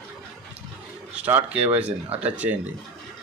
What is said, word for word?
Start కేవైసీని touch చేయండి.